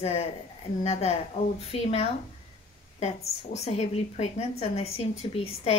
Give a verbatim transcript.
There's another old female that's also heavily pregnant, and they seem to be staying